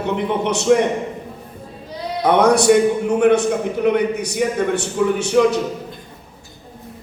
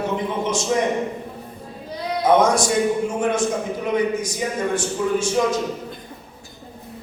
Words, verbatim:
Conmigo Josué. Avance en Números capítulo veintisiete, versículo dieciocho.